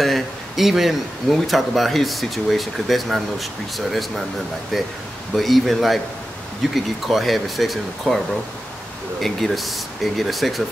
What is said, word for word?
And even when we talk about his situation, because that's not no street, so that's not nothing like that. But even like, you could get caught having sex in the car, bro, yeah. and get a and get a sex offender